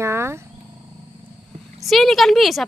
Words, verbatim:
Ya. Sini kan bisa